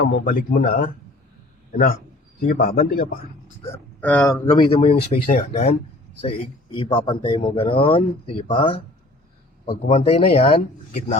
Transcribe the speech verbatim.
mo, balik mo na. Ano? Sige pa, banti ka pa. Uh, gamitin mo yung space na yun. Then, so, ipapantay mo ganon. Sige pa. Pag kumantay na yan, gitna